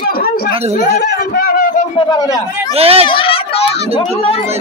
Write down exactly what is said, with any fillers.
বলতে পারে না।